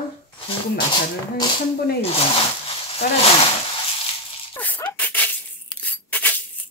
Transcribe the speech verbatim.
중국 마사를 한 삼분의 일 정도 깔아줍니다.